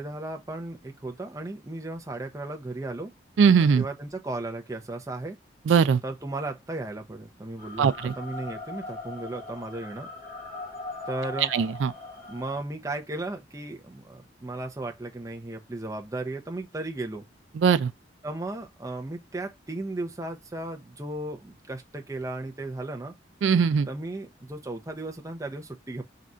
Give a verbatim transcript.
दहा ला पण एक होतं आणि मी जेव्हा साडे अकरा ला घरी आलो, हं, हं, तर हं. तेव्हा त्यांचा कॉल आला, की असं-असं आहे. बरं. तर तुम्हाला आत्ता यायला पडेल. तर मी बोललो, बापरे! "आता मी नाही येत आहे. मी थकून गेलो आता माझं येणं." तर शक्य नाहीये. हां. मग मी काय केलं, की अ, मला असं वाटलं, की नाही ही आपली जबाबदारी आहे, तर मी तरी गेलो. बरं. तर मग अ, मी त्या तीन दिवसाचा जो कष्ट केला आणि ते झालं ना, हं, हं, हं. तर मी जो चौथा दिवस होता ना, त्या दिवस सुट्टी घेतली.